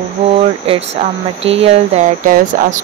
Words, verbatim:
Wood, it's a material that tells a